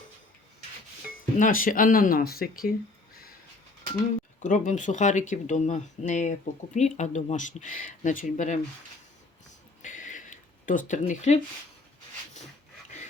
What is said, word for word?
наші ананасики. Робимо сухарики вдома. Не покупні, а домашні. Значить, беремо тостерний хліб.